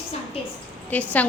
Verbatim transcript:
taste taste सांग